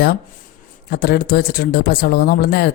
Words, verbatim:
അത്ര എടുത്ത് വെച്ചിട്ടുണ്ട്. പച്ചമുളക് നമ്മൾ നേരത്തെ